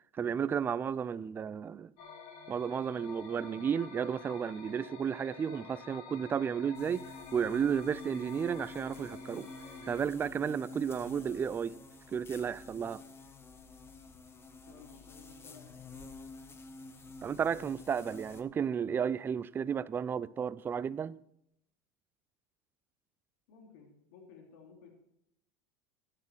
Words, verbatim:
فبيعملوا كده مع معظم ال معظم معظم المبرمجين، ياخدوا مثلا مبرمج يدرسوا كل حاجه فيهم خاص فيهم الكود بتاعه بيعملوه ازاي، ويعملوا له ريفرس انجينيرنج عشان يعرفوا يهكروه. فبالك بقى كمان لما الكود يبقى معمول بالاي اي سكيورتي ايه اللي هيحصل لها؟ طب انت رايك في المستقبل، يعني ممكن الاي اي يحل المشكله دي باعتبار ان هو بيتطور بسرعه جدا؟ ممكن ممكن انت ممكن